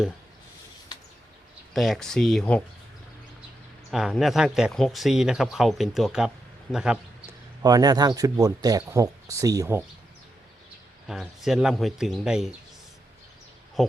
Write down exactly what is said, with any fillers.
แตกสี่หกอ่าแนวทางแตกหกสี่นะครับเข้าเป็นตัวกลับนะครับพอแนวทางชุดบนแตกหกสี่หกอ่าเส้นล่ำหวยตึงได้ห